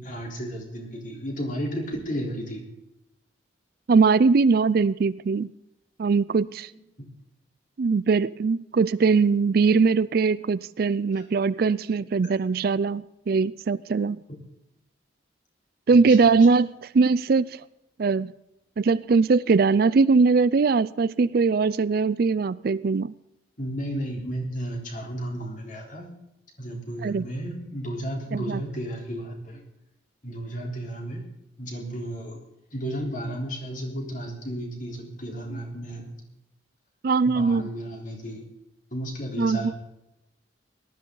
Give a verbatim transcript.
आठ से दस दिन की थी। ये तुम्हारी ट्रिप कितने दिन की थी? हमारी भी नौ दिन की थी। हम कुछ बिर, कुछ दिन बीर में रुके, कुछ दिन मैक्लोडगंज में, फिर धर्मशाला, यही सब चला। तुम केदारनाथ में सिर्फ अ, मतलब तुम सिर्फ केदारनाथ ही घूमने गए थे या आसपास की कोई और जगह भी वहां पे घूमा? नहीं नहीं, मैं अ, चारों धाम घूमने गया था। जब अरे मैं दो हजार क्या दो हजार बात। तेरह की बात है। दो हजार तेरह में, जब दो हजार बारह में शायद जब वो त्रासदी हुई थी, जब केदारनाथ में हाँ हाँ हाँ बाढ़ वगैरह आ गई थी, तो मैं उसके अगले हाँ हाँ। साल